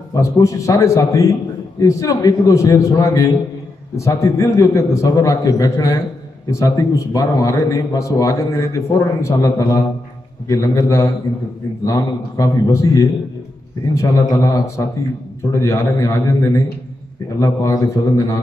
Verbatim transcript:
बस कोशिश सारे साथी ये सिर्फ एक दो शेर सुनांगे, साथी दिल के उत्ते तसव्वुर रख के बैठना है कि साथी कुछ बाहरों आ रहे नहीं, बस वो आ जाते हैं तो फौरन इंशाअल्लाह ताला के लंगर का इंतजाम काफ़ी वसी है, तो इंशाअल्लाह ताला साथी थोड़े जे आ रहे ने आ जाते हैं, अल्लाह पाक के फजल के नाल